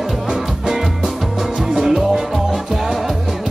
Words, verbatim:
(no speech)